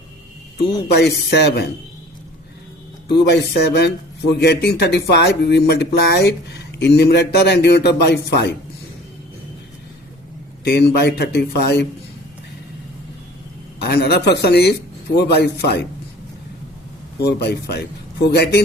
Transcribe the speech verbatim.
two by seven. two by seven. For getting thirty-five, we will multiply it in numerator and denominator by five. ten by thirty-five. And another fraction is four by five. four by five. For getting